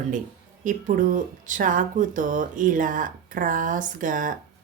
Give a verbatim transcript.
ఇప్పుడు చాకుతో ఇలా క్రాస్గా